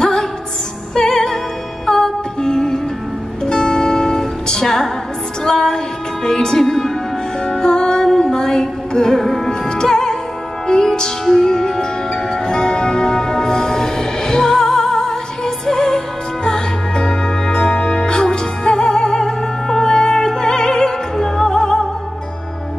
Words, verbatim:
Lights will appear just like they do on my birthday each year. What is it like out there where they glow?